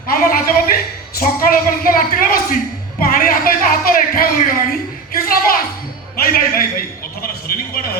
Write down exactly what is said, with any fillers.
ଆମ ରାଜବାଟୀ ସକାଳ ପର୍ଯ୍ୟନ୍ତ ରାତିରେ ବସି ପାଣି ହାତ ହାତ ରେଖା ଧରିଗଲାଣି। କୃଷ୍ଣ ବସ ଭାଇ ଭାଇ ଭାଇ ଭାଇ କଥା ମାନେ ସରିନି କୁଆଡେ